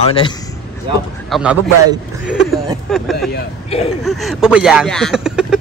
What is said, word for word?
Nội này. Ông nội búp bê. Búp bê vàng.